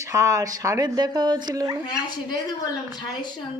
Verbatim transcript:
ষাঁড়ের দেখা হচ্ছিল না? হ্যাঁ সেটাই তো বললাম, ষাঁড়ের সঙ্গে